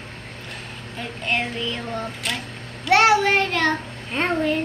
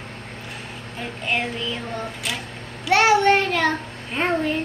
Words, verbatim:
And everyone, but well, well, well,